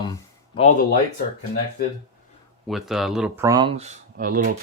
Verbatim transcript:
Um, all the lights are connected with uh, little prongs, a little